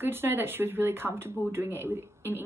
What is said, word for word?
good to know that she was really comfortable doing it with, in